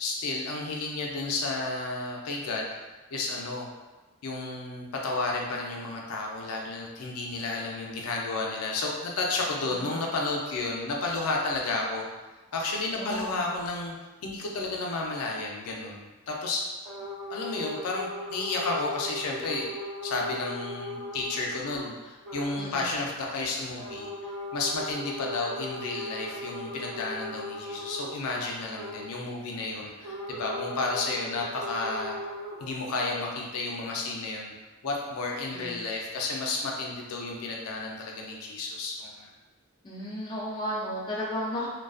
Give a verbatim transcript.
Still, ang hiling niya dun sa kay God is ano, yung patawarin pa rin yung mga tao lalo na't hindi nila alam yung ginagawa nila. So, na-touch ako dun. Nung napanood ko yun, napaluha talaga ako. Actually, napaluha ako ng hindi ko talaga namamalayan, ganun. Tapos, alam mo yun, parang naiiyak ako kasi syempre, sabi ng teacher ko nun, yung Passion of the Christ movie, mas matindi pa daw in real life yung pinagdaanan daw ni Jesus. So, imagine na lang din yung movie na yun. Diba? Kung para sa'yo, napaka hindi mo kaya makita yung mga scene na yun. What more in real life? Kasi mas matindi daw yung pinagdaanan talaga ni Jesus. Mm, oo nga, no. Talagang no,